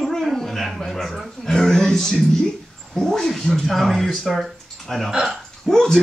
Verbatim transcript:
And then whoever. Tommy, you start. I know.